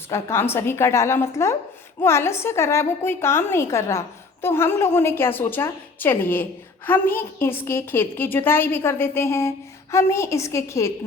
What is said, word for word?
उसका काम सभी कर डाला, मतलब वो आलस्य कर रहा है, वो कोई काम नहीं कर रहा। तो हम लोगों ने क्या सोचा, चलिए हम ही इसके खेत की जुताई भी कर देते हैं, हम ही इसके खेत